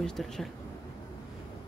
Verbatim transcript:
este رجال.